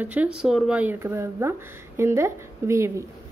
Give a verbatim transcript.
வச்சு சோர்வாக இருக்கிறது தான் இந்த வேவி.